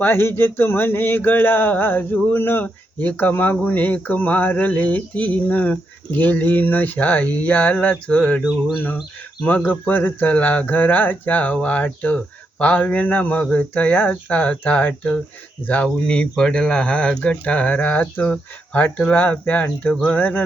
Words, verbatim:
पाहिजेत म्हणे गळा अजून, एका मागून एक मारले तीन, गेली न शाही याला चढून, मग परतला घराच्या वाट, पावेना मग तयाचा थाट, जाऊनी पडला हा गटारात, फाटला पॅन्ट भर